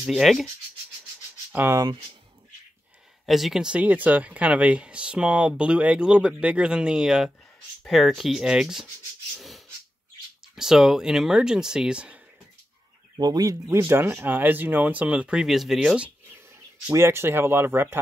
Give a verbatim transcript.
the egg. Um, as you can see, it's a kind of a small blue egg, a little bit bigger than the uh, parakeet eggs. So in emergencies, what we, we've done, uh, as you know in some of the previous videos, we actually have a lot of reptiles